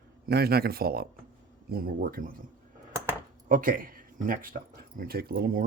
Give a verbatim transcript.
Now he's not going to fall out when we're working with him. Okay, next up, I'm going to take a little more